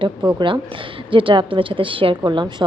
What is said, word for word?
একটা প্রোগ্রাম, যেটা আপনাদের সাথে শেয়ার করলাম।